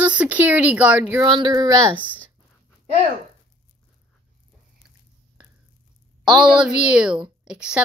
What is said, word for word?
The security guard, you're under arrest. Who? All of you, except